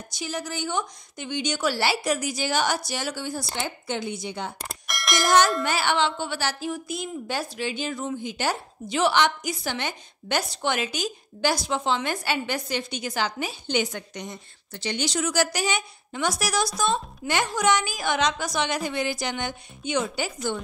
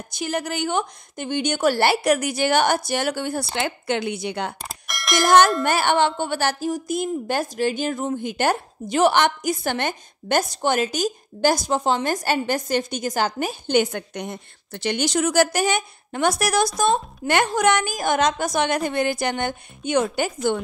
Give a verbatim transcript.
अच्छी लग रही हो तो वीडियो को लाइक कर दीजिएगा और चैनल को भी सब्सक्राइब कर लीजिएगा। फिलहाल मैं अब आपको बताती हूँ तीन बेस्ट रेडिएंट रूम हीटर जो आप इस समय best quality, best performance and best safety के साथ में ले सकते हैं। तो चलिए शुरू करते हैं। नमस्ते दोस्तों, मैं हूँ रानी और आपका स्वागत है मेरे चैनल योर टेक जोन।